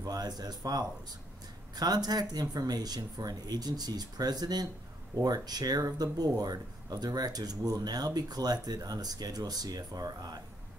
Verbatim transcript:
revised as follows. Contact information for an agency's president or chair of the board of directors will now be collected on a Schedule C F R I.